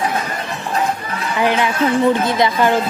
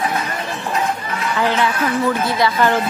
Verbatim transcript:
আর এখন মুরগি দেখার